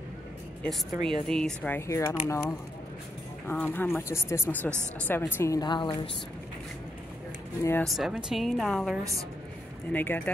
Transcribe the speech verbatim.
It's three of these right here. I don't know um, how much is this one. For seventeen dollars. Yeah, seventeen dollars. And they got that